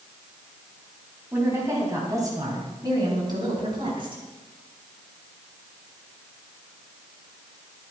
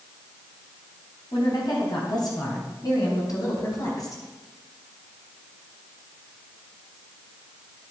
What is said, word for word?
When Rebecca had got thus far, Miriam looked a little perplexed.